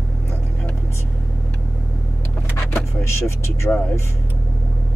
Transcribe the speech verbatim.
nothing happens. If I shift to drive,